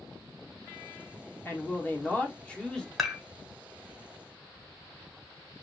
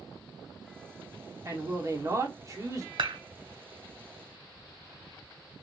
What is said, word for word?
And will they not choose